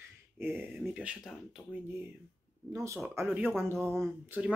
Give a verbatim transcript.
e mi piace tanto, quindi non so. Allora io quando sono rimasta